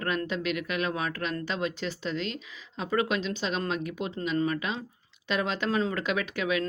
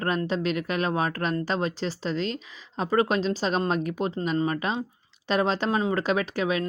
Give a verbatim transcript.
Water అంతా బీరకాయల water అంతా వచ్చేస్తుంది. అప్పుడు కొంచెం సగం మగ్గిపోతుంది అనమాట. తర్వాత మనం ఉడకబెట్టుకోబడిన